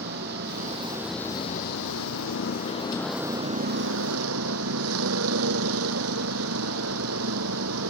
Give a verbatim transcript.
(no speech)